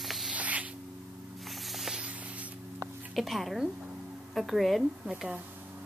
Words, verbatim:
a pattern, a grid, like a